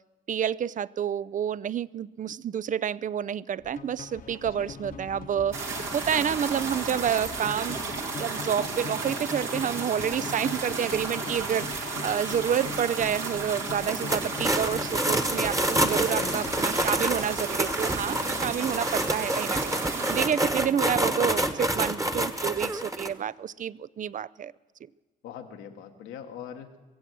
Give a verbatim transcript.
TL के साथ तो वो नहीं उस दूसरे टाइम पे वो नहीं करता है, बस पीक आवर्स में होता है। अब होता है ना मतलब हम जब अ, काम जब जॉब पे नौकरी पे चढ़ते हैं हम ऑलरेडी साइन करते हैं एग्रीमेंट की अगर अ, ज़रूरत पड़ जाए अ, ज़्यादा से ज़्यादा पीक आवर्स हो तो उसमें आपको ज़रूर आपका शामिल होना ज़रूरी है। तो हाँ, शामिल होना पड़ता है कहीं न कहीं। देखिए कितने दिन हुआ है वो तो सिर्फ वन टू टू वीक्स होती है बात, उसकी उतनी बात है। जी। बहुत बढ़िया, बहुत बढ़िया और